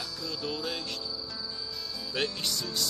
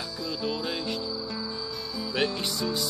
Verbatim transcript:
גדורשת ואיסוס